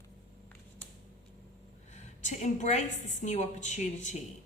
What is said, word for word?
To embrace this new opportunity,